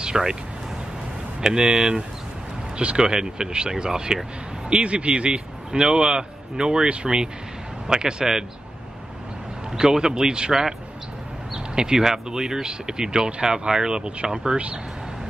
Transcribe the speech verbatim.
strike. And then just go ahead and finish things off here. Easy peasy, no, uh, no worries for me. Like I said, go with a bleed strat if you have the bleeders. If you don't have higher level chompers,